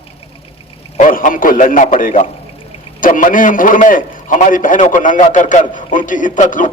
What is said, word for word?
और हमको लड़ना पड़ेगा। जब मणिपुर में हमारी बहनों को नंगा कर कर उनकी इज्जत लूट